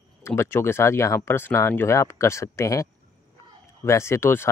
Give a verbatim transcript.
बच्चों के साथ यहाँ पर स्नान जो है आप कर सकते हैं। वैसे तो